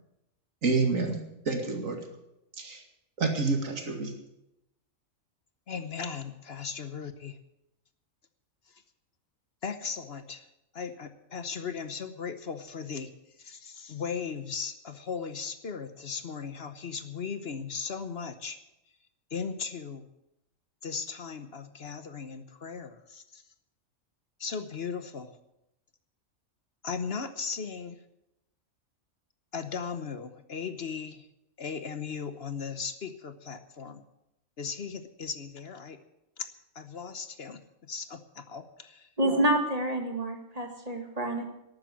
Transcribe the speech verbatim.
Amen. Thank you, Lord. Back to you, Pastor Rudy. Amen, Pastor Rudy. Excellent. I, I, Pastor Rudy, I'm so grateful for the waves of Holy Spirit this morning, how he's weaving so much into this time of gathering and prayer. So beautiful. I'm not seeing Adamu, A D A M U, on the speaker platform. Is he is he there? I, I've lost him somehow. He's not there anymore, Pastor Veronica.